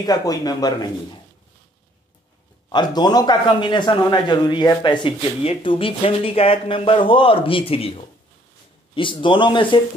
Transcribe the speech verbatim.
का कोई मेंबर नहीं है, और दोनों का कॉम्बिनेशन होना जरूरी है पैसिव के लिए। टू बी फैमिली का एक मेंबर हो और भी थ्री हो, इस दोनों में से